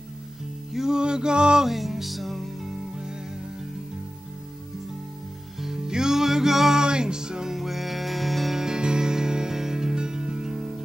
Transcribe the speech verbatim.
you were going somewhere. You were going somewhere.